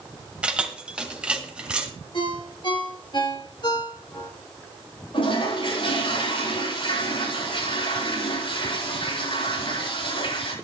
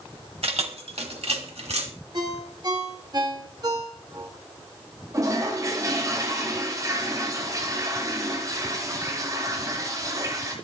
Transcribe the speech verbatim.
(no speech)